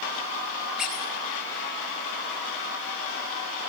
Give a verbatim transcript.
(no speech)